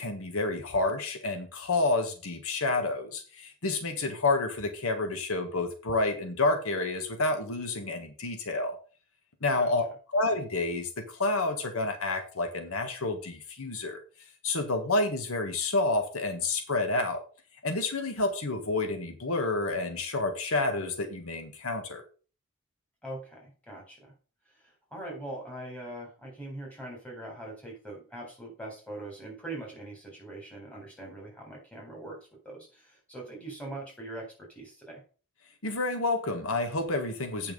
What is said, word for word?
can be very harsh and cause deep shadows. This makes it harder for the camera to show both bright and dark areas without losing any detail. Now, on Gotcha. cloudy days, the clouds are going to act like a natural diffuser. So the light is very soft and spread out. And this really helps you avoid any blur and sharp shadows that you may encounter. Okay, gotcha. All right, well, I uh, I came here trying to figure out how to take the absolute best photos in pretty much any situation and understand really how my camera works with those. So thank you so much for your expertise today. You're very welcome. I hope everything was